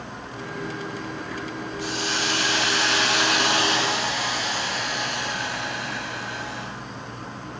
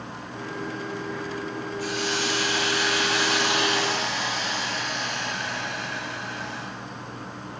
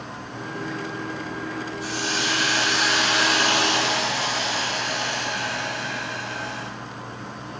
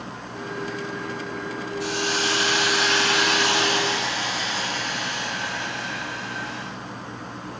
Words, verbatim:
(no speech)